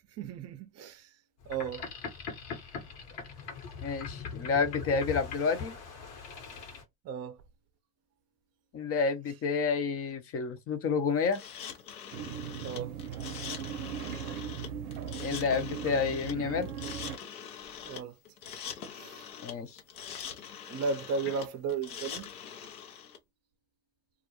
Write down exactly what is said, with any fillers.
اه ماشي، اللاعب بتاعي بيلعب دلوقتي. اه اللاعب بتاعي في الخطوط الهجومية. اه اللاعب بتاعي يمين يامال. غلط. ماشي، اللاعب بتاعي بيلعب في الدوري الإسباني.